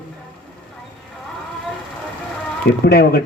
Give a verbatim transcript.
ఇప్పుడే ఒక